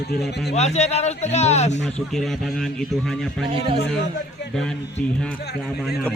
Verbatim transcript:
Wasit harus tegas. Memasuki lapangan itu hanya panitia dan pihak keamanan.